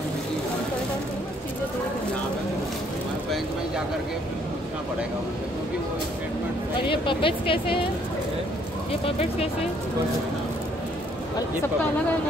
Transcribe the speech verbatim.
Bank में जा करके पूछना पड़ेगा उनसे, क्योंकि वो स्टेटमेंट। और ये पपेट्स कैसे हैं? ये पपेट्स कैसे? सबका अलग अलग